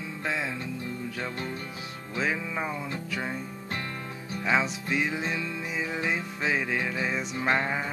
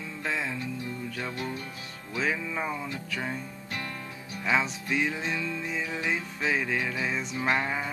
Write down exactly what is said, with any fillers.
Baton Rouge, I was waiting on a train. I was feeling nearly faded as my